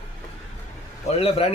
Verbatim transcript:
ಒಳ್ಳೆ ಬ್ರ್ಯಾಂಡ್